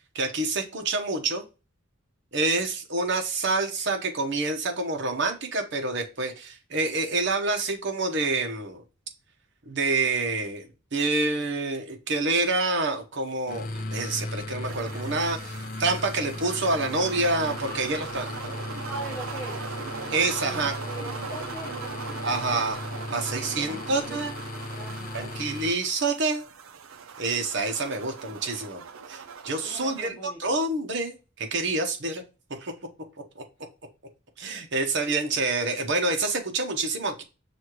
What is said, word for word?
que aquí se escucha mucho. Es una salsa que comienza como romántica, pero después eh, eh, él habla así como de, mm, de, de que él era como, él se parece que no me acuerdo, como una trampa que le puso a la novia porque ella lo está. Esa, ajá, ajá, pasa y siéntate, tranquilízate. Esa, esa me gusta muchísimo. Yo soy el otro hombre que querías ver. Esa bien chévere. Bueno, esa se escucha muchísimo aquí.